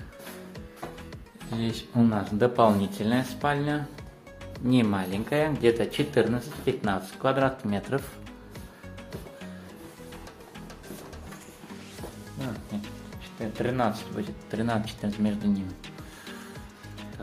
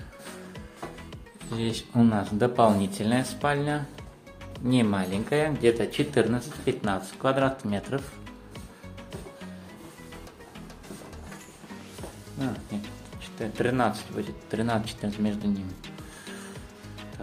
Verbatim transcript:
Здесь у нас дополнительная спальня, не маленькая, где-то четырнадцать-пятнадцать квадратных метров. тринадцать будет, тринадцать-четырнадцать между ними.